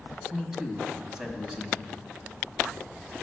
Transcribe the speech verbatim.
"Me too," said Lucy.